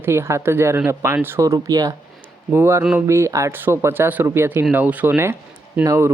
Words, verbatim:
થી સાત હજાર ને પાંચસો રૂપિયા, ગુવારનું બી આઠસો પચાસ રૂપિયાથી નવસો ને નવ રૂપિયા।